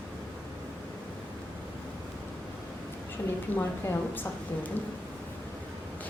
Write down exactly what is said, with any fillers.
Şöyle ipimi arkaya alıp saklıyorum.